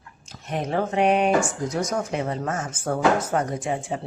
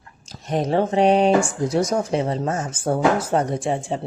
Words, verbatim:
Hello friends, ગુજોસો ફ્લેવરમાં આપ સૌનું સ્વાગત છે. આજે આપણે